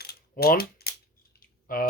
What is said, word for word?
One. Uh,